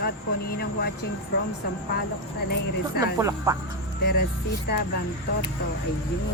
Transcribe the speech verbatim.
At po ninang watching from Sampaloc, Tanay, Rizal. Napulak pa. Teresita Bantoto. Ayun.